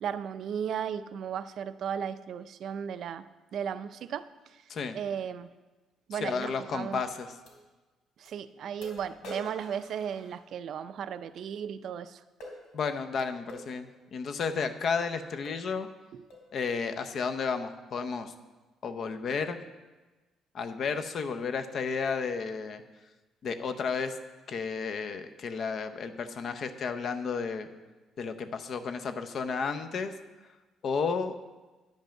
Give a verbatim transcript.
la armonía y cómo va a ser toda la distribución de la, de la música. Sí. Eh, bueno, sí, a ver los compases. Sí, ahí bueno, vemos las veces en las que lo vamos a repetir y todo eso. Bueno, dale, me parece bien. Y entonces de acá del estribillo, eh, ¿hacia dónde vamos? Podemos o volver al verso y volver a esta idea de, de otra vez que, que la, el personaje esté hablando de, de lo que pasó con esa persona antes, o